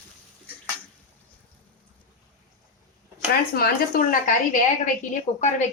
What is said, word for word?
friends மஞ்சத்தூள் நான் கறி வேக வைக்கலையே, குக்கர் வைக்க